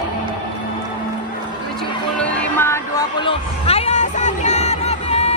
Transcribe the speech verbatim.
tujuh puluh lima dua puluh. Ayo Satya.